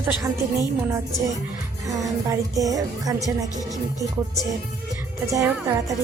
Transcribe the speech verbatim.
তো শান্তি নেই, মনে হচ্ছে বাড়িতে কাঁদছে নাকি কী করছে। তো যাই হোক তাড়াতাড়ি